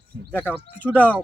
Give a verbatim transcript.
দেখা কিছুটা